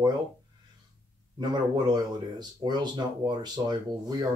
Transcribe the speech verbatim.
oil, no matter what oil it is. Oil's not water soluble. We are